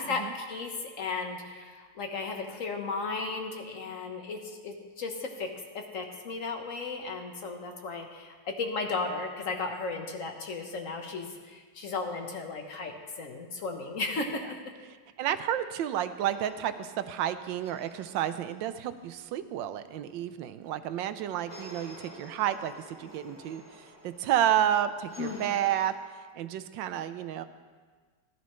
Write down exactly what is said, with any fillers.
at peace, and like I have a clear mind, and it's it just affects affects me that way. And so that's why I think my daughter, because I got her into that too, so now she's she's all into like hikes and swimming. And I've heard too, like like that type of stuff, hiking or exercising, it does help you sleep well at, in the evening. Like imagine, like you know, you take your hike, like you said, you get into the tub, take your bath, and just kind of you know